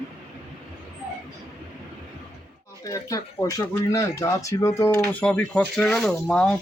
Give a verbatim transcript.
একটা পয়সা করি না, যা ছিল তো সবই খরচ হয়ে গেল। মা